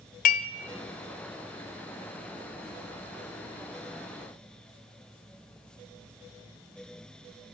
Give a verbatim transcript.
(no speech)